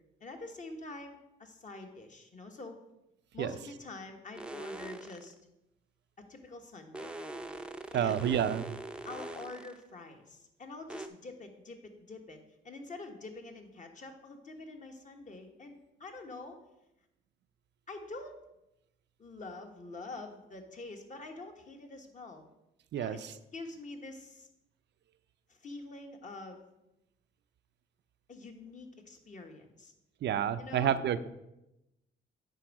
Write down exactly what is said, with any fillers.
And at the same time, a side dish, you know. So most of the Yes. time, I don't order just a typical Sunday. Uh, And yeah. I'll order fries and I'll just dip it, dip it, dip it. And instead of dipping it in ketchup, I'll dip it in my sundae. And I don't know, I don't love, love the taste, but I don't hate it as well. You know, it Yes. just gives me this feeling of a unique experience. You Yeah. I have know, to.